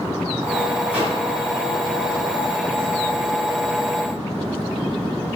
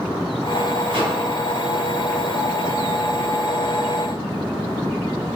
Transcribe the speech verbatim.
(no speech)